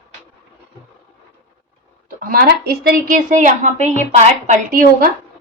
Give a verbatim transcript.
तो हमारा इस तरीके से यहाँ पे ये पार्ट पलटी होगा।